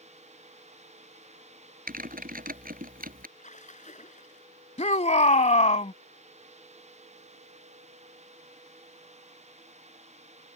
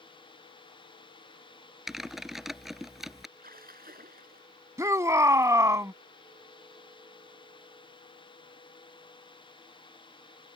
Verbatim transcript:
Hoo-ah!